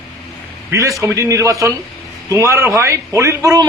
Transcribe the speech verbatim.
village কমিটির নির্বাচন তোমার ভাই পলিট ব্যুরো